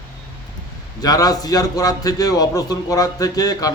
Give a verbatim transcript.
যারা সিজার করার থেকে, অপারেশন করার থেকে